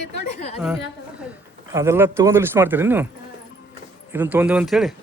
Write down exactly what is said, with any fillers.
ಅದೆಲ್ಲ ತೊಗೊಂಡು ಲಿಸ್ಟ್ ಮಾಡ್ತೀರಿ ನೀವು ಇದನ್ನು ತೊಗೊಂಡೇವು ಅಂತೇಳಿ